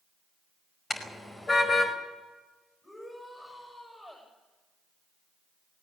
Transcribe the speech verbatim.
(no speech)